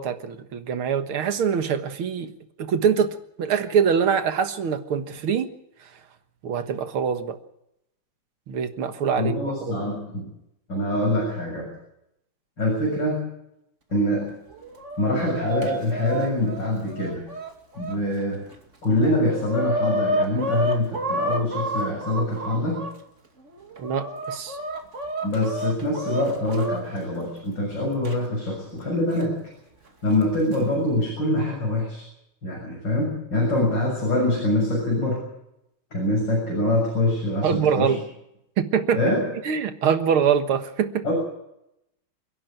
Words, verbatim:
بتاعت الجمعيه وت... يعني حاسس ان مش هيبقى فيه. كنت انت ت- من الاخر كده اللي انا حاسه انك كنت فري، وهتبقى خلاص بقى بقيت مقفول عليك بقى بص خلاص. يا عبد، انا اقول لك حاجه. الفكره ان مراحل الحياه الحياه دايما بتعدي كده. ب... كلنا بيحصل لنا الحوار ده. يعني انت، هل انت بتبقى اول شخص يحصل لك الحوار ده؟ لا بس. بس في نفس الوقت اقول لك على حاجه برضه، انت مش اول ولا اخر شخص. وخلي بالك لما تكبر برضه مش كل حاجه وحش. يعني فاهم؟ يعني انت وانت عيل صغير مش كان نفسك تكبر؟ كان نفسك اللي هو تخش عشان اكبر غلطه. تخش. ايه؟ اكبر غلطه.